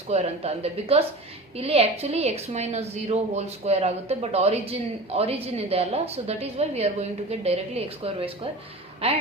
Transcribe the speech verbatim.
Square ಅಂತ ಅಂದೆ because ಇಲ್ಲಿ actually X minus zero whole square ಆಗುತ್ತೆ, ಬಟ್ ಆರಿಜಿನ್ ಆರಿಜಿನ್ ಇದೆ ಅಲ್ಲ, so that is why we are going to get directly X square Y square.